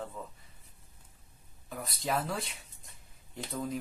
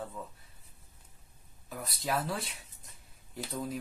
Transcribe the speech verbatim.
roztiahnuť. Je to